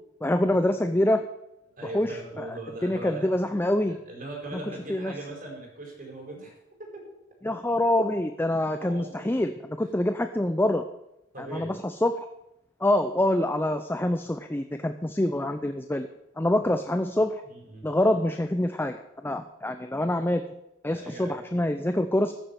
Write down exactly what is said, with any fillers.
واحنا كنا مدرسه كبيره ايوه وحوش، فاهم الموضوع ده، فالدنيا اللي كانت هو بتبقى زحمه قوي. اللي هو كمان ما لو كنتش هتجيب تلاقي حاجه ناس. مثلا من الكشك اللي موجود تحت. يا خرابي، ده انا كان مستحيل، انا كنت بجيب حاجتي من بره. يعني انا طبيعي. بصحى الصبح، اه واقول على صحيان الصبح، دي دي كانت مصيبه عندي بالنسبه لي. انا بكره صحيان الصبح م- م. لغرض مش هيفيدني في حاجه. انا يعني لو انا عماد هيصحى الصبح عشان هيذاكر كورس،